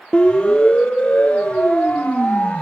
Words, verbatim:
(no speech)